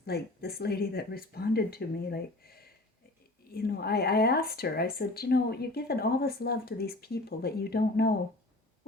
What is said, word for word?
like this lady that responded to me, like, you know, I, I asked her, I said, you know, you're giving all this love to these people that you don't know.